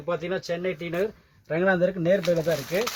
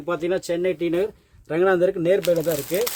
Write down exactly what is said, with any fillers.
பார்த்தீங்கன்னா சென்னை டி நகர் ரங்கநாதருக்கு நேர் பேரில் தான் இருக்குது.